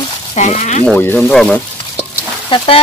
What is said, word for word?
Mùi thơm thơm hả? Tata